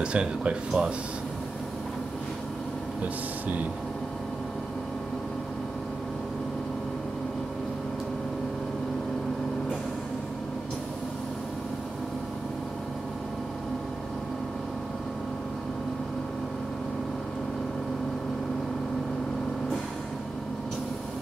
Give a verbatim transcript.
The scent is quite fast. Let's see.